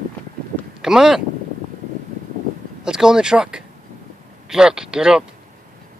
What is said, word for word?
Come on. Let's go in the truck. Truck, get up.